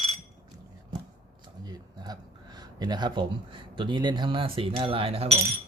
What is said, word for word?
สองยืนนะครับเห็นนะครับผมตัวนี้เล่นทั้งหน้าสีหน้าลายนะครับผม